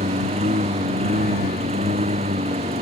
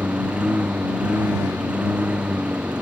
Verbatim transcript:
(no speech)